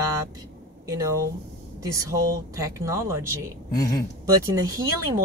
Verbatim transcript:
up, you know, this whole technology. Mm-hmm. But in a healing